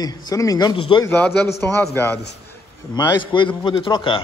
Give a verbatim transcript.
Se eu não me engano, dos dois lados elas estão rasgadas. Mais coisa para poder trocar.